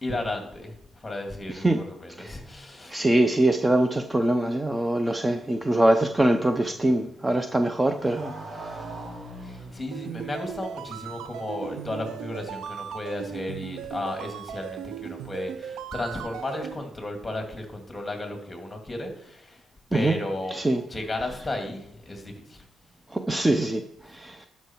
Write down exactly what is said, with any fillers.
hilarante, para decir por papeles. Sí, sí, es que da muchos problemas, yo lo sé. Incluso a veces con el propio Steam. Ahora está mejor, pero... Sí, sí, me, me ha gustado muchísimo como toda la configuración que uno puede hacer y uh, esencialmente que uno puede transformar el control para que el control haga lo que uno quiere, pero uh-huh, sí. Llegar hasta ahí es difícil. Sí, sí.